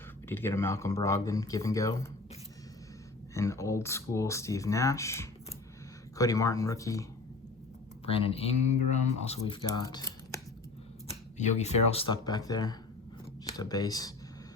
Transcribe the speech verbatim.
We did get a Malcolm Brogdon give and go. An old school Steve Nash. Cody Martin rookie. Brandon Ingram. Also we've got Yogi Ferrell stuck back there. Just a base.